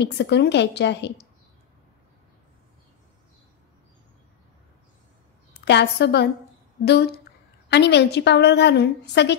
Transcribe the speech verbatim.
Mix करून घ्यायचे आहे। त्यासोबत दूध आणि वेलची पावडर घालून सगळे